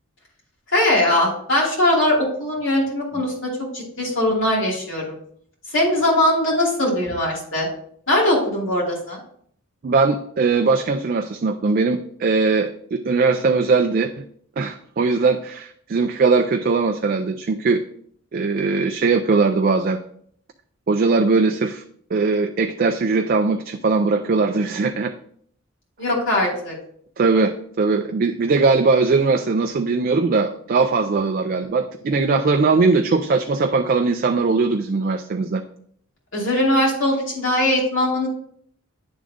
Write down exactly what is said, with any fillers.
Kaya ya, ben şu aralar okulun yönetimi konusunda çok ciddi sorunlar yaşıyorum. Senin zamanında nasıldı üniversite? Nerede okudun bu arada sen? Ben e, Başkent Üniversitesi'nde okudum. Benim e, üniversitem özeldi. O yüzden bizimki kadar kötü olamaz herhalde. Çünkü e, şey yapıyorlardı bazen. Hocalar böyle sırf e, ek ders ücreti almak için falan bırakıyorlardı bizi. Yok artık. Tabii tabii. Bir, bir de galiba özel üniversitede nasıl bilmiyorum da daha fazla alıyorlar galiba. Yine günahlarını almayayım da çok saçma sapan kalan insanlar oluyordu bizim üniversitemizde. Özel üniversite olduğu için daha iyi eğitim almanın